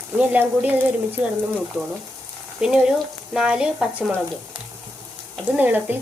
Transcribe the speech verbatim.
ഇനി എല്ലാം കൂടി അതിൽ ഒരുമിച്ച് കിടന്ന് മൂത്തോളും. പിന്നെ ഒരു നാല് പച്ചമുളക്, അത് നീളത്തിൽ